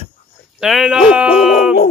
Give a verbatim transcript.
سلام.